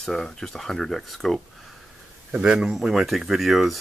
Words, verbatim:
It's uh, just a one hundred X scope. And then we want to take videos